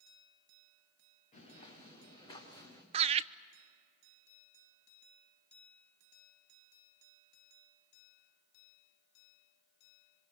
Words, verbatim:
(no speech)